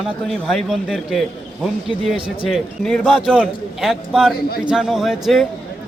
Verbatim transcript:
সনাতনী ভাই বোনদেরকে হুমকি দিয়ে এসেছে। নির্বাচন একবার পিছানো হয়েছে,